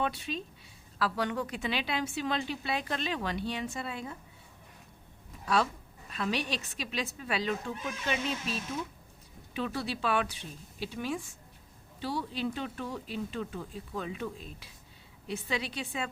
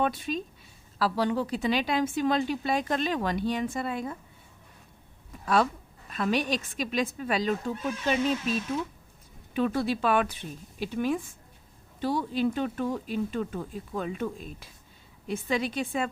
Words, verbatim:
और थ्री। अब वन को कितने टाइम्स भी मल्टीप्लाई कर ले वन ही आंसर आएगा। अब हमें x के प्लेस पे वैल्यू टू पुट करनी है, P to to to the power three, it means two into two into two equal to eight. इस तरीके से आप